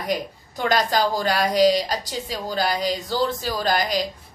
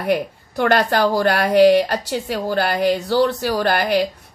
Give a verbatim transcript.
है, थोड़ा सा हो रहा है, अच्छे से हो रहा है, जोर से हो रहा है,